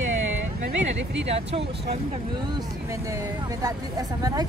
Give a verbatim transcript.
Man mener, det er fordi, der er to strømme, der mødes, men, øh, men der, det, altså, man har ikke